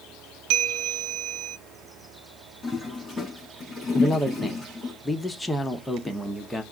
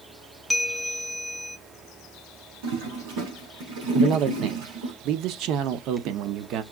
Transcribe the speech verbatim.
And another thing, leave this channel open when you got